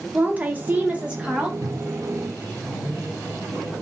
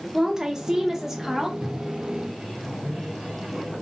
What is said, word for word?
Won't I see Missus Carl?